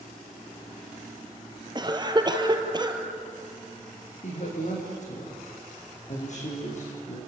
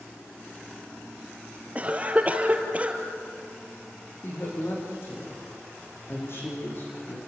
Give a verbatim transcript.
He had left us. And she was